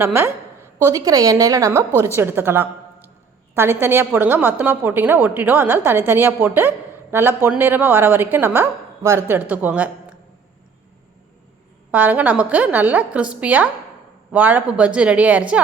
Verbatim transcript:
நம்ம கொதிக்கிற எண்ணெயில் நம்ம பொரித்து எடுத்துக்கலாம். தனித்தனியாக போடுங்க, மொத்தமாக போட்டிங்கன்னா ஒட்டிடும். அதனால் தனித்தனியாக போட்டு நல்லா பொன்னிறமாக வர வரைக்கும் நம்ம வறுத்து எடுத்துக்கோங்க. பாருங்கள், நமக்கு நல்ல கிறிஸ்பியாக வாழைப்பூ பஜ்ஜி ரெடி ஆயிடுச்சு.